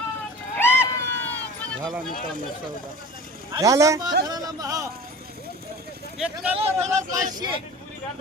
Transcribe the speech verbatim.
झाला मित्रांनो चौदा झालं.